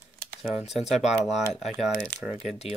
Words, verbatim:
So, and since I bought a lot, I got it for a good deal.